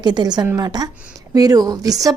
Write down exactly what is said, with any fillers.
తెలుసు అన్నమాట. వీరు విశ్వ